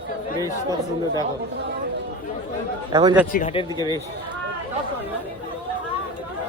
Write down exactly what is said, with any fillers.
বেশ কত সুন্দর দেখো। এখন যাচ্ছি ঘাটের দিকে। বেশ